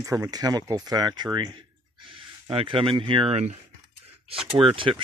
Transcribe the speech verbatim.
from a chemical factory. I come in here and square tip